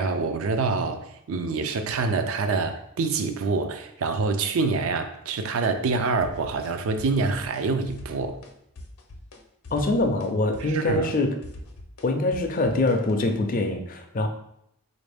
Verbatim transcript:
啊，我不知道你是看的他的第几部，然后去年呀是他的第二部，好像说今年还有一部。哦，真的吗？我应该是，是我应该是看了第二部这部电影，然后